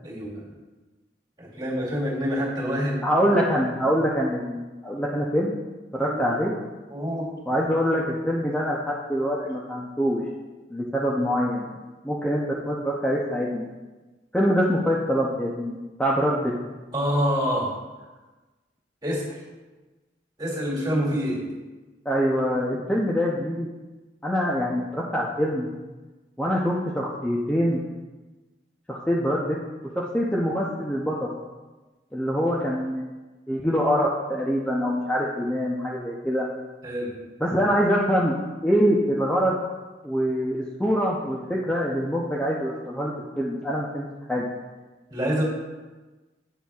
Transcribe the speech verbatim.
ايوه بقى، افلام افلام اجنبي حتى الواحد. هقول لك انا هقول لك انا هقول لك انا فيلم اتفرجت عليه، اوه. وعايز اقول لك الفيلم ده انا لحد دلوقتي ما فهمتوش لسبب معين. ممكن انت تكون اتفرجت عليه تساعدني. الفيلم ده اسمه فايت كلاب يا ابني، بتاع براد بيت. اه، اسال اسال اللي مش فاهمه فيه ايه. ايوه الفيلم ده يا زميلي، انا يعني اتفرجت على الفيلم وانا شفت شخصيتين، شخصيه براد بيت وشخصيه الممثل البطل اللي هو كان بيجي له أرق تقريبا او مش عارف ينام حاجه زي كده. حلو. بس انا عايز افهم ايه الغرض والصوره والفكره اللي المخرج عايز يوصلها لي في الفيلم، انا ما فهمتش حاجه. اللي عايز